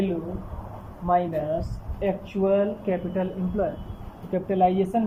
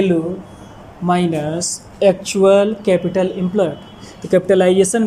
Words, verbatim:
Value minus actual capital employed. तो capitalisation